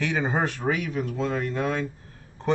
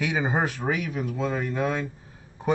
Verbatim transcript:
Hayden Hurst, Ravens, one ninety-nine.